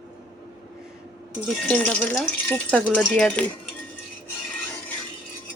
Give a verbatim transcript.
বিসমিল্লাহ বলে কোপ্তাগুলো দিয়া দিই।